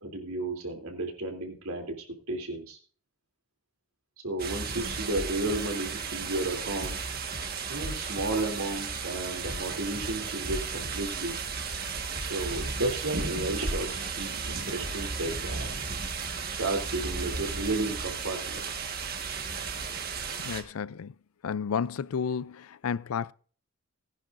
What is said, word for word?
reviews and understanding client expectations. So once you see that real money hitting your account, even small amounts and the motivation changes completely. So that's when A I starts teaching questions like uh, start feeling like a real income partner. Exactly. And once the tool and platform